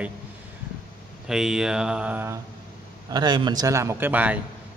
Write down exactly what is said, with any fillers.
Thì uh, ở đây mình sẽ làm một cái bài